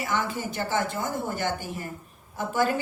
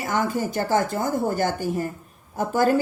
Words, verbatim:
आंखें चकाचौंध हो जाती हैं। अपरिमित